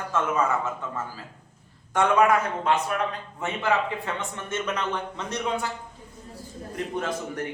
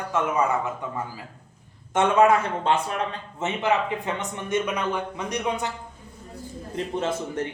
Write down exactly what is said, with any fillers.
तलवाड़ा वर्तमान में तलवाड़ा है वो बांसवाड़ा में, वहीं पर आपके फेमस मंदिर बना हुआ है। मंदिर कौन सा? त्रिपुरा सुंदरी